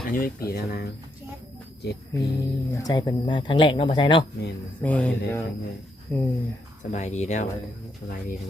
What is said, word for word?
อายุกี่ปีแล้วนางเจ็ดปีใจเป็นมาครั้งแรกเนาะบ่ใช่เนาะแม่นแม่นอืมสบายดีแล้วสบายดี